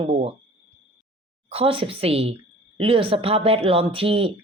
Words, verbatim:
บวกข้อสิบสี่เลือกสภาพแวดล้อมที่